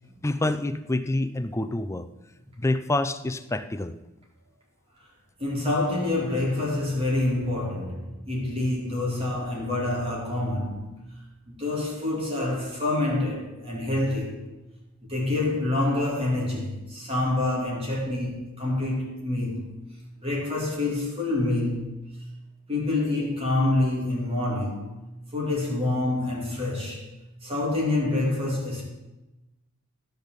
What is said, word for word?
People eat quickly and go to work. Breakfast is practical. In South India, breakfast is very important. Idli, dosa, and vada are common. Those foods are fermented and healthy. They give longer energy. Sambar and chutney complete meal. Breakfast feels full meal. People eat calmly in morning. Food is warm and fresh. South Indian breakfast is